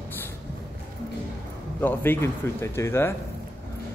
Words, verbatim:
A lot of vegan food they do there.